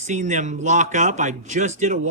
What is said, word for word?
seen them lock up. I just did a